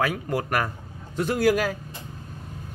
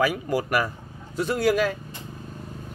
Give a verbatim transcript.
bánh một là giữ giữ nghiêng ngay